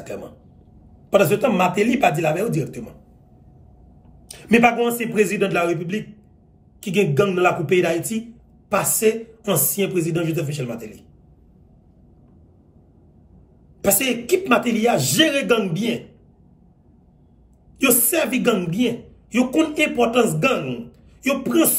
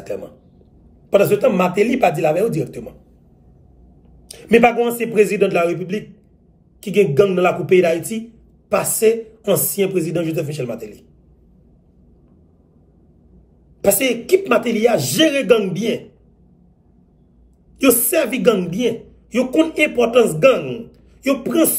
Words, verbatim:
Pendant ce temps, Matéli pas dit la vérité directement. Mais par contre, c'est président de la République qui a gang dans la coupe d'Haïti, passé ancien président Joseph Michel Matéli. Parce que l'équipe Matéli a géré gang bien. Yo servi gang bien. Yo connaît importance gang. Yo prend